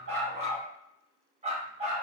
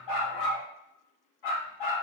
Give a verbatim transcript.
(no speech)